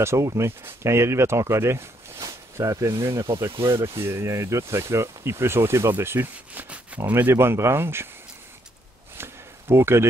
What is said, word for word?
Ça saute, mais quand il arrive à ton collet, c'est à la pleine lune, n'importe quoi, là, qu'il y a un doute, fait que là, il peut sauter par-dessus. On met des bonnes branches pour que les